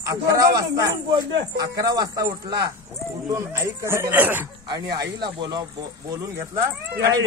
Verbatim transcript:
अकरा वाजता अकरा वाजता उठला, उठून आईकडे गेला आणि आईला बोलून घेतला.